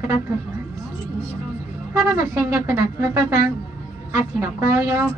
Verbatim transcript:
だとします。春の新緑、夏の登山、秋の紅葉。